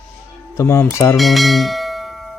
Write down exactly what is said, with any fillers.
તમામ સારણોની